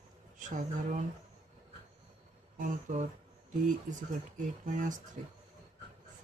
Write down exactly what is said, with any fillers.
সাধারণ অন্তর d is equal to eight minus three.